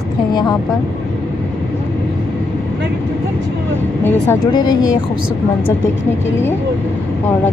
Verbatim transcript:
है यहाँ पर। मेरे साथ जुड़े रहिए खूबसूरत मंजर देखने के लिए और